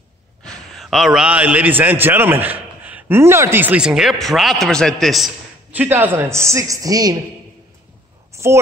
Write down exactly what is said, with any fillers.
All right, ladies and gentlemen, Northeast Leasing here, proud to present this two thousand sixteen Ford